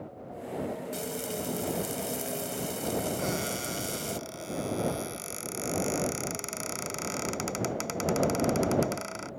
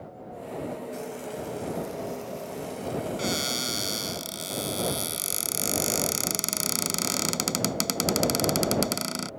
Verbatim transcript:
(no speech)